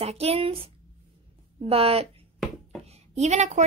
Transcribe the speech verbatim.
seconds, but even according